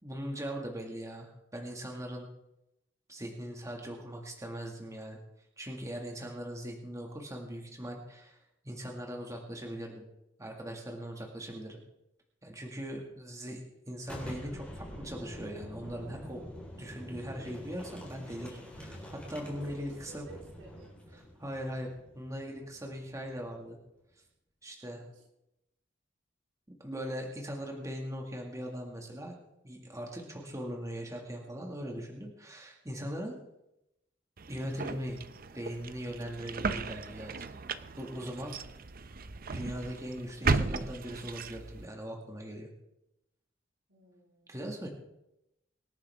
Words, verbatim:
Bunun cevabı da belli ya. Ben insanların zihnini sadece okumak istemezdim yani. Çünkü eğer insanların zihnini okursam büyük ihtimal insanlardan uzaklaşabilirdim. Arkadaşlarımdan uzaklaşabilirim. Yani çünkü zi- insan beyni çok farklı çalışıyor yani. Onların her, o düşündüğü her şeyi duyarsam ben deliririm. Hatta bununla ilgili kısa... Hayır hayır. Bununla ilgili kısa bir hikaye de vardı. İşte böyle insanların beynini okuyan bir adam mesela artık çok zorlanıyor yaşarken falan öyle düşündüm. İnsanların yönetebilmeyi, beynini yönlendirebilmeyi derdim yani. Bu, o zaman dünyadaki en güçlü insanlardan birisi olacaktım yani o aklıma geliyor. Güzel soru.